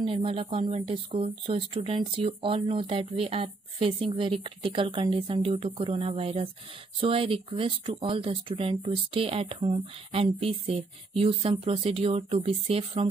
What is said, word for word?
Nirmala Convent School. So students, you all know that we are facing very critical condition due to coronavirus. So I request to all the students to stay at home and be safe. Use some procedure to be safe from